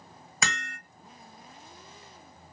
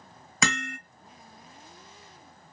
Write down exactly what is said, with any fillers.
(no speech)